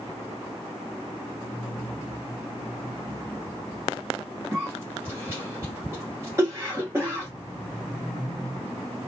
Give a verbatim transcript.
(no speech)